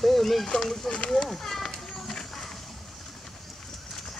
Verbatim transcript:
Thế mình trong cái con kia.